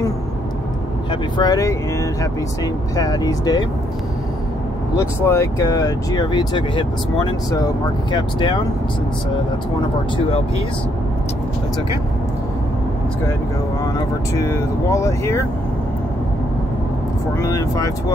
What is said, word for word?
Happy Friday and happy Saint Patty's Day. Looks like uh, G R V took a hit this morning, so market cap's down since uh, that's one of our two L Ps. That's okay. Let's go ahead and go on over to the wallet here. four million five hundred twelve